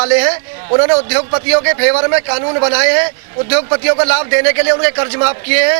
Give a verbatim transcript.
वाले हैं, उन्होंने उद्योगपतियों के फेवर में कानून बनाए हैं, उद्योगपतियों को लाभ देने के लिए उनके कर्ज माफ किए हैं।